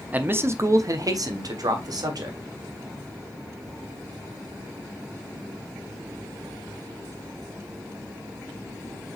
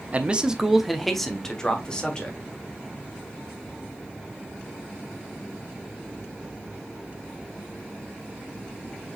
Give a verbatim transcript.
and Missus Gould had hastened to drop the subject.